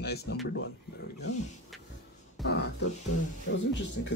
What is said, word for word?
Nice numbered one. There we go. Ah, I thought uh, that was interesting.